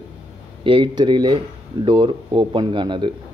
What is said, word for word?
Eight ത്രീയിലെ door open കാണത്.